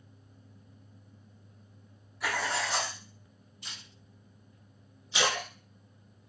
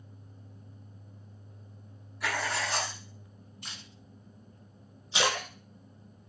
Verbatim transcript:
(no speech)